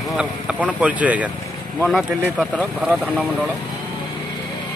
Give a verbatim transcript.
ଆପଣ ପରିଚୟ ଆଜ୍ଞା? ମୋ ନାଁ ଦିଲ୍ଲୀପ ପାତ୍ର, ଘର ଧାନମଣ୍ଡଳ।